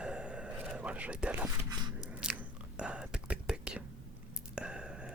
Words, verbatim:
Euh, voilà, j'en étais là. Euh, tac tac tac. Euh,